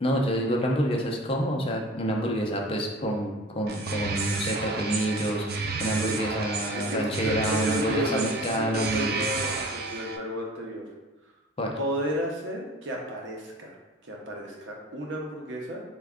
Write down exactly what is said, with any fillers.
No, yo digo la hamburguesa es como, o sea, una hamburguesa pues con, con, con, no sé, pepinillos, una hamburguesa ranchera, una Ese, hamburguesa ese, ese mexicana, es el, y... ese es el verbo anterior. ¿Cuál? Poder hacer que aparezca, que aparezca una hamburguesa